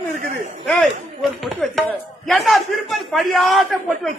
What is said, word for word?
இருக்குது. ஏய் ஒரு பொட்டு வச்சுக்க. என்ன திருப்பதி படியாட்ட பொட்டு வச்சு